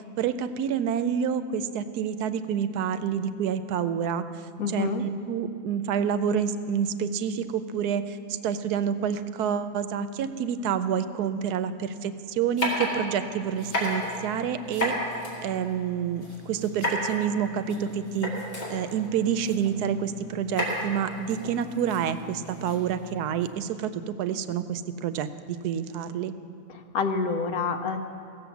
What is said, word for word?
Vorrei capire meglio queste attività di cui mi parli, di cui hai paura. Cioè, Mh-mh. mhmm, tu, mhmm, fai un lavoro in s in specifico oppure stai studiando qualcosa? Che attività vuoi compiere alla perfezione? Che progetti vorresti iniziare? E, ehm, questo perfezionismo ho capito che ti, ehm, impedisce di iniziare questi progetti, ma di che natura è questa paura che hai e soprattutto quali sono questi progetti di cui mi parli? Allora, uhm